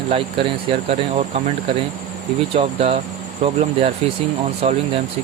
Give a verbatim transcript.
like करें, share करें और कमेंट करें which of the problem they are facing on solving the M C Q